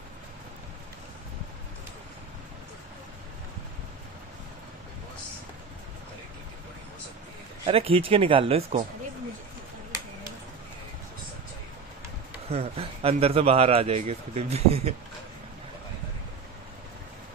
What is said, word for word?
अरे खींच के निकाल लो इसको। अंदर से बाहर आ जाएगी इसकी डिब्बी।